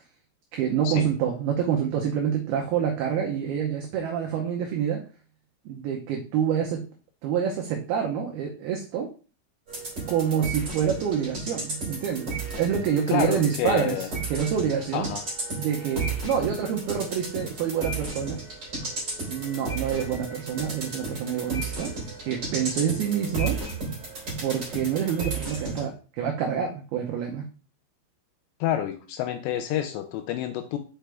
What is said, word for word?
que no Sí. consultó, no te consultó, simplemente trajo la carga y ella ya esperaba de forma indefinida de que tú vayas a, tú vayas a aceptar, ¿no? E- Esto como si fuera tu obligación, ¿entiendes? Es lo que yo quería de Claro mis padres, que... que no es obligación, Ajá. de que, no, yo traje un perro triste, soy buena persona. No, no eres buena persona, eres una persona egoísta que pensó en sí mismo porque no eres la única persona que va, que va a cargar con el problema. Claro, y justamente es eso, tú teniendo tu